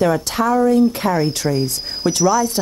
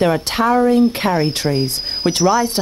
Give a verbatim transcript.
There are towering karri trees which rise to